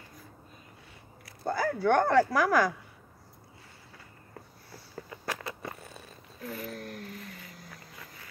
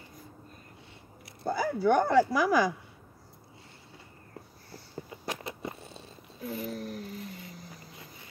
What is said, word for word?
But I draw like mama.